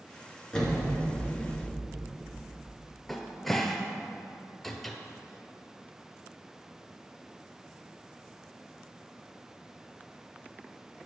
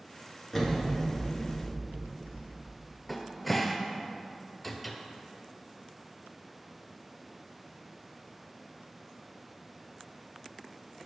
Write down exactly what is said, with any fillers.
(no speech)